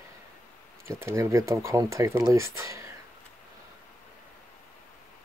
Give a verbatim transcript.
Get a little bit of contact at least.